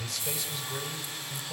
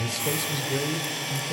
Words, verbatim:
His face was grave and